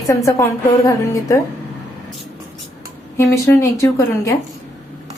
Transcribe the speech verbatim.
चमचा कॉर्नफ्लोअर घालून घेतोय. हे मिश्रण एकजीव करून घ्या.